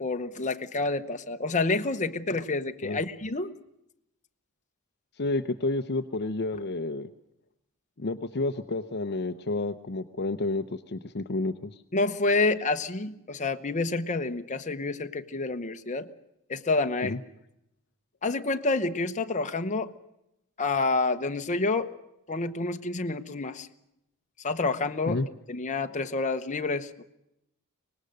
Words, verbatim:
por la que acaba de pasar. O sea, lejos de qué te refieres, de que Ah, haya ido. sí, que tú hayas ido por ella de... No, pues iba a su casa, me echaba como cuarenta minutos, treinta y cinco minutos. No fue así, o sea, vive cerca de mi casa y vive cerca aquí de la universidad. Esta Ujú. Danae. Haz de cuenta de que yo estaba trabajando ah, de donde estoy yo, ponle tú unos quince minutos más. Estaba trabajando Ujú. y tenía tres horas libres.